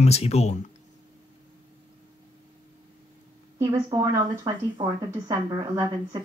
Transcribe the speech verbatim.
When was he born? He was born on the twenty-fourth of December eleven sixty.